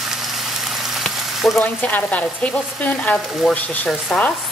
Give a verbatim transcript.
We're going to add about a tablespoon of Worcestershire sauce.